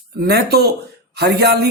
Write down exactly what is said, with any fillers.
न तो हरियाली